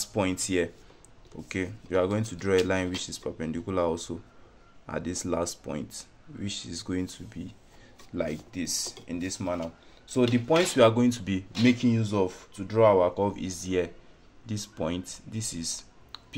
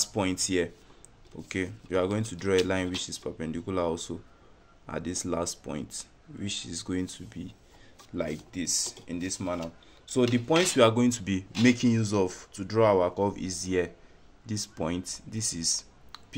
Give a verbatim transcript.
point here. Okay, you are going to draw a line which is perpendicular also at this last point, which is going to be like this, in this manner. So the points we are going to be making use of to draw our curve is here. This point, this is